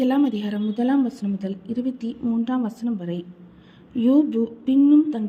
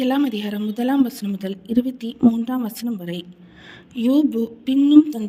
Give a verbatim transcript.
ஏழாம் அதிகாரம் முதலாம் வசனம் முதல் இருபத்தி மூன்றாம் வசனம் வரை. யோபு பின்னும் தன்